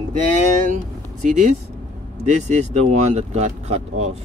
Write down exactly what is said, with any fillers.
Then see this? This is the one that got cut off.